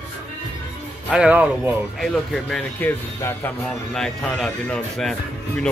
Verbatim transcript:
I got all the woes. Hey, look here, man. The kids is not coming home tonight. Turn out, you know what I'm saying? You know.